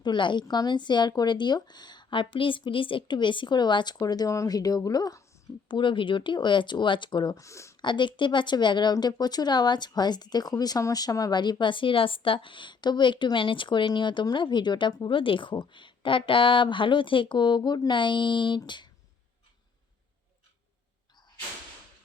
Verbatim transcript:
একটু like comment share করে দিও, আর প্লিজ প্লিজ একটু বেশি করে ওয়াচ করে দিও আমার ভিডিওগুলো, পুরো ভিডিওটি ওয়াচ ওয়াচ করো। আর দেখতে পাচ্ছ ব্যাকগ্রাউন্ডে প্রচুর আওয়াজ, ভয়েস দিতে খুবই সমস্যা, আমার বাড়ির পাশেই রাস্তা, তবু একটু ম্যানেজ করে নিও তোমরা, ভিডিওটা পুরো দেখো। টাটা, ভালো থেকো, গুড নাইট।